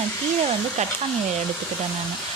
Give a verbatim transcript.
கீரை வந்து கட் பண்ணி எடுத்துக்கிட்டேன் நான்.